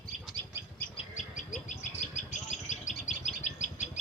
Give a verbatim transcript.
(no speech)